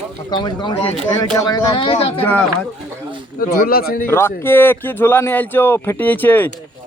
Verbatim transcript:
রকে কি ঝোলা নিয়ে আইছো ফেটে যাচ্ছে।